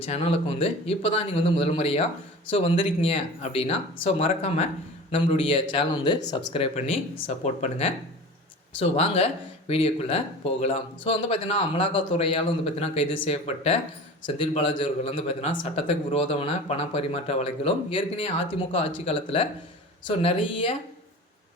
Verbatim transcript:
சேனலுக்கு வந்து இப்போ தான் நீங்கள் வந்து முதல் முறையாக ஸோ வந்திருக்கீங்க அப்படின்னா ஸோ மறக்காமல் நம்மளுடைய சேனல் வந்து சப்ஸ்கிரைப் பண்ணி சப்போர்ட் பண்ணுங்கள். ஸோ வாங்க வீடியோக்குள்ளே போகலாம். ஸோ வந்து பார்த்திங்கன்னா அமலாக்கத்துறையால் வந்து பார்த்திங்கன்னா கைது செய்யப்பட்ட செந்தில் பாலாஜி அவர்கள் வந்து பார்த்திங்கன்னா சட்டத்துக்கு விரோதமான பண பரிமாற்ற வழக்கிலும் ஏற்கனவே அதிமுக ஆட்சி காலத்தில் ஸோ நிறைய